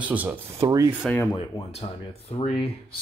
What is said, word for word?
This was a three family at one time. You had three